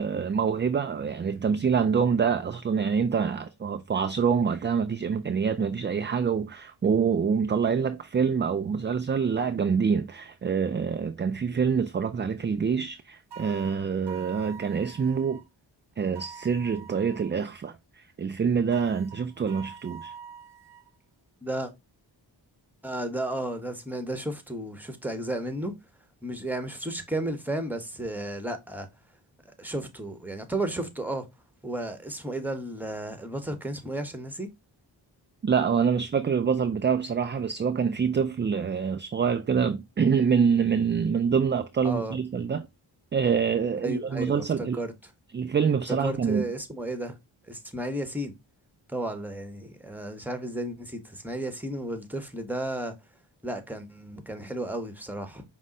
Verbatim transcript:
آه، موهبة. يعني التمثيل عندهم ده أصلا، يعني أنت في عصرهم وقتها مفيش إمكانيات، مفيش أي حاجة، و... و... ومطلعين لك فيلم أو مسلسل لا جامدين. آه، كان في فيلم اتفرجت عليه في الجيش، آه، كان اسمه آه، سر طاقية الإخفاء. الفيلم ده أنت شفته ولا ما شفتوش؟ ده آه ده اه ده سمع ده شفته شفت اجزاء منه. مش يعني مش شفتوش كامل فاهم، بس آه لا آه شفته يعني يعتبر شفته اه. هو اسمه ايه ده ال- البطل كان اسمه ايه عشان ناسي. لا، وانا مش فاكر البطل بتاعه بصراحة، بس هو كان فيه طفل آه، صغير كده من من من ضمن ابطال اه المسلسل ده. آه، ايوه ايوه المسلسل افتكرت. الفيلم بصراحة افتكرت كان. اسمه ايه ده، اسماعيل ياسين. طبعا لا، يعني انا مش عارف ازاي نسيت اسماعيل ياسين والطفل ده. لا كان كان حلو قوي بصراحة.